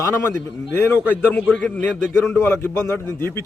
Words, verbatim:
చాలా మంది నేను ఒక ఇద్దరు ముగ్గురికి నేను దగ్గరుండి వాళ్ళకి ఇబ్బంది అంటే నేను తీపి